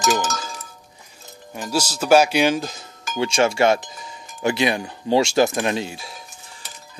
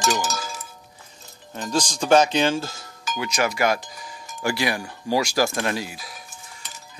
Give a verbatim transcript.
doing. And this is the back end, which I've got, again, more stuff than I need.